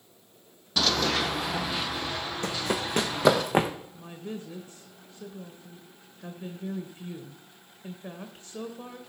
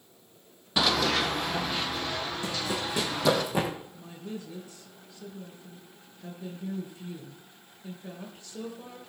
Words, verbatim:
My visits, said Walton, have been very few. In fact, so far,